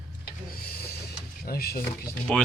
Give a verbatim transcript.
Знаєш, що таке знімати?